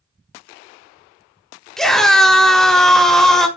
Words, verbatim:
(no speech)